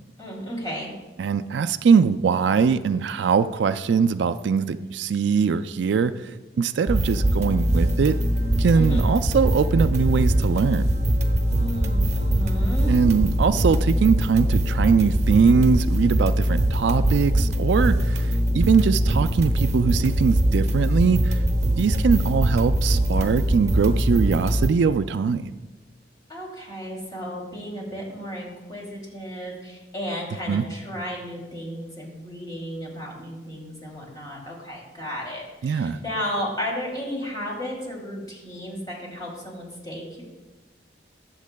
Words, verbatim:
Mm, okay. And asking why and how questions about things that you see or hear, instead of just going with it, can Mm-hmm. also open up new ways to learn. Mm-hmm. And also, taking time to try new things, read about different topics, or even just talking to people who see things differently, these can all help spark and grow curiosity over time. Okay, so being a bit more inquisitive and kind of Mhm. trying new things and reading about new things and whatnot. Okay, got it. Yeah. Now, are there any habits or routines that can help someone stay